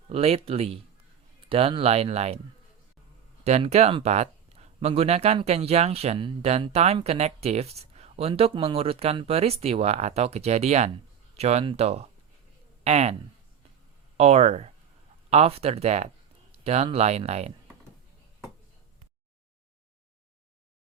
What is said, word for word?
lately, dan lain-lain. Dan keempat, menggunakan conjunction dan time connectives untuk mengurutkan peristiwa atau kejadian. Contoh, and, or, after that, dan lain-lain.